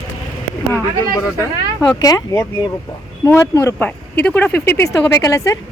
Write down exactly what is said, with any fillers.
Okay ಮೂವತ್ತ್ಮೂರು ರೂಪಾಯಿ. ಇದು ಕೂಡ ಫಿಫ್ಟಿ ಪೀಸ್ ತೊಗೋಬೇಕಲ್ಲ ಸರ್?